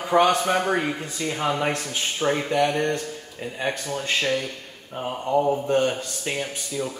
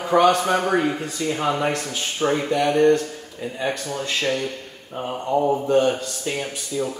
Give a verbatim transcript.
cross member, you can see how nice and straight that is, in excellent shape. Uh, all of the stamped steel